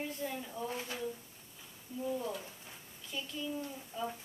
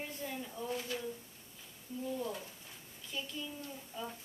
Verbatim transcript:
There's an old mule kicking up